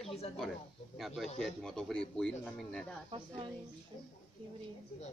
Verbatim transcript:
Ωραία. Για να το έχει έτοιμο το βρει που είναι, να μην είναι.